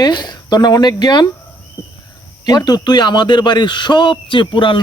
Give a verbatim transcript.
তোর না অনেক জ্ঞান, কিন্তু তুই আমাদের বাড়ির সবচেয়ে পুরান